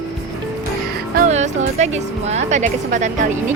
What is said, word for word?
Halo, selamat pagi semua. Pada kesempatan kali ini